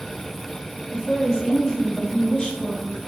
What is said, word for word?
Before we say anything, but we wish for